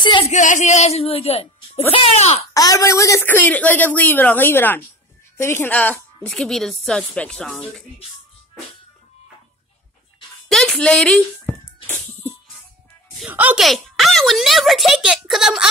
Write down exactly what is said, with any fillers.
See, that's good. Actually, that's really good. But turn it off. Everybody, we'll just clean it. Like, just leave it on. Leave it on. So we can, uh, this could be the suspect song. Thanks, lady. Okay, I would never take it because I'm.